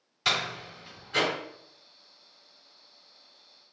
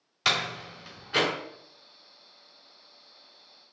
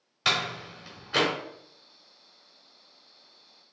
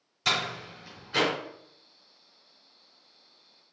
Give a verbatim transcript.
(no speech)